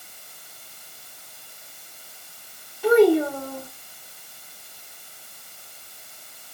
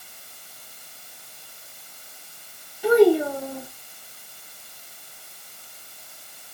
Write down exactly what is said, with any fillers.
Uyu.